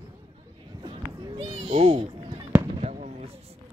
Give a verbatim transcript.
Oh.